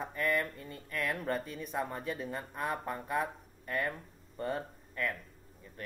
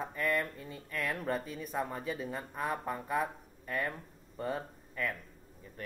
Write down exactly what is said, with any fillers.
M, ini N, berarti ini sama aja dengan A pangkat M per N.